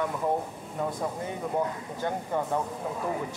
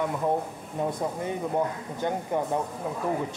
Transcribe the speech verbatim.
mà hộp nào xong ní rồi bỏ chẳng cả đậu nông tu của